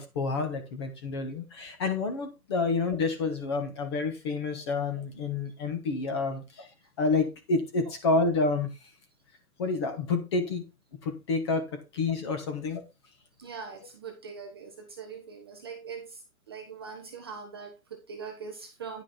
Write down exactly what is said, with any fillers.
poha that you mentioned earlier. And one more, uh, you know, dish was um, a very famous um, in M P. Um, uh, like it's it's called um, what is that? Bhutte ki bhutte ka kakkis or something. Yeah, it's Bhuttiga case. It's very famous. Like it's like once you have that Bhuttiga kiss from